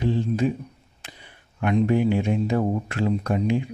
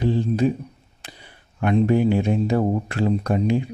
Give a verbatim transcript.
மகிழ்ந்து அன்பே நிறைந்த ஊற்றலும் கண்ணீர்